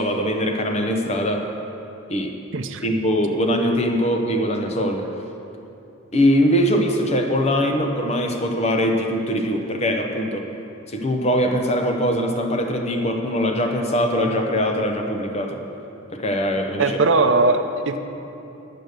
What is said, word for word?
vado a vendere caramelle in strada e tempo, guadagno tempo e guadagno soldi. E invece ho visto, cioè online ormai si può trovare di tutto e di più, perché appunto se tu provi a pensare a qualcosa da stampare tre D, qualcuno l'ha già pensato, l'ha già creato, l'ha già pubblicato. Perché eh, però